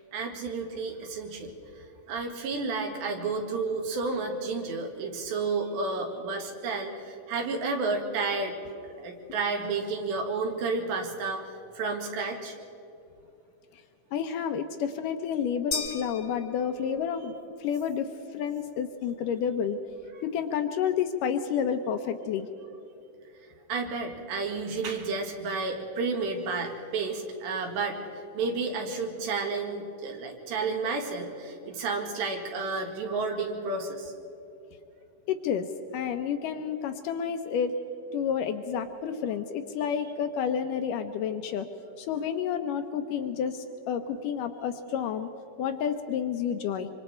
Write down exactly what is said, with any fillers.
Absolutely essential. I feel like I go through so much ginger. It's so uh, versatile. Have you ever tried tried making your own curry pasta from scratch? I have. It's definitely a labor of love, but the flavor of flavor difference is incredible. You can control the spice level perfectly. I bet I usually just buy pre-made pa- paste, uh, but maybe I should challenge like challenge myself. It sounds like a rewarding process. It is, and you can customize it to your exact preference. It's like a culinary adventure. So when you are not cooking, just uh, cooking up a storm, what else brings you joy?